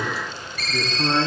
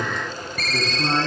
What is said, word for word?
The time